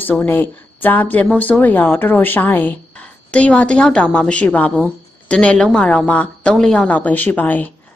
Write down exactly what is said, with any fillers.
ဆိုနဲ့ကြားပြမုတ်ဆိုးတွေကတော့တော်တော်ရှားတယ်တရွာတယောက်တောင်မှမရှိပါဘူးတနေ့လုံးမှာတော့မှသုံးလေးယောက်လောက်ပဲရှိပါတယ်